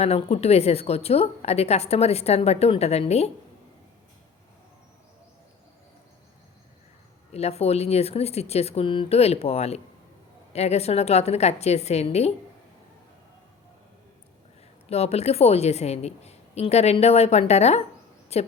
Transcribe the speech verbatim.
మనం కుట్టు వేసేసుకోవచ్చు. అది కస్టమర్ ఇష్టాన్ని బట్టి ఉంటుందండి. ఇలా ఫోల్డింగ్ చేసుకుని స్టిచ్ చేసుకుంటూ వెళ్ళిపోవాలి. ఎగస్ట్రా ఉన్న క్లాత్ని కట్ చేసేయండి, లోపలికి ఫోల్డ్ చేసేయండి. ఇంకా రెండో వైపు అంటారా చెప్